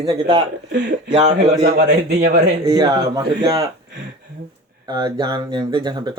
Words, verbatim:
kita ya lebih pada intinya pada intinya. Iya, maksudnya uh, jangan yang penting jangan sampai